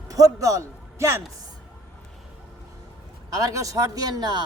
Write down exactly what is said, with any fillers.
Football games. আবার কেউ short দিয়েন না।